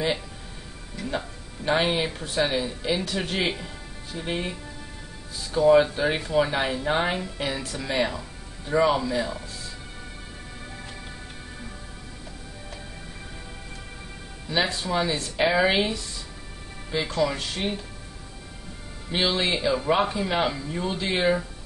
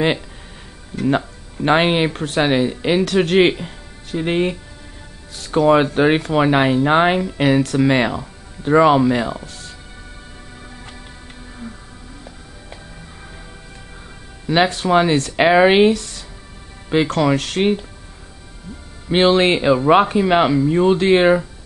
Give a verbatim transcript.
ninety-eight percent integer, score thirty-four ninety-nine, and it's a male. They're all males. Next one is Aries, Bighorn sheep, muley, a Rocky Mountain mule deer,